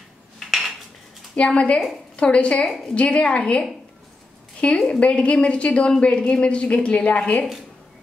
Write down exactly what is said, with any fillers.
यामध्ये थोडेसे जिरे आहेत, ही बेडगी मिरची दोन बेडगी मिरची घेतलेल्या आहेत,